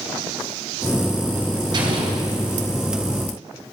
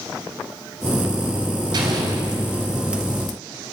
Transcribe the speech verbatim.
(no speech)